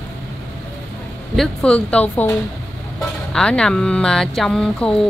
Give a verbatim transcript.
Đức Phương Tofu ở nằm trong khu